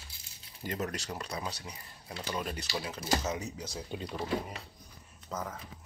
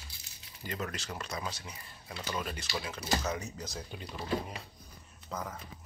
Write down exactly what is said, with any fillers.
Dia baru diskon pertama sini, karena kalau udah diskon yang kedua kali biasanya itu dituruninnya parah.